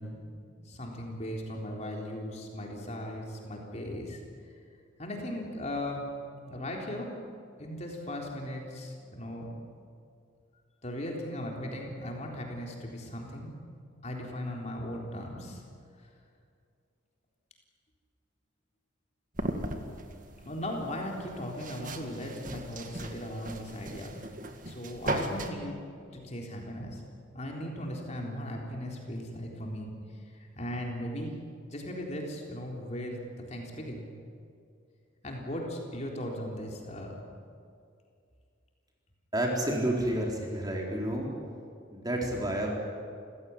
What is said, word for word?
something based on my values, my desires, my pace. And I think uh, right here in this first minutes, you know, the real thing I'm admitting, I want happiness to be something I define on my own terms. Now, now why I keep talking, I want to let the psychology settle around this idea. So I don't need to chase happiness. I need to understand what happiness feels like for me. And maybe, just maybe that's, you know, where the thanks begin. And what's your thoughts on this? Uh, Absolutely, you are saying right. You know, that's why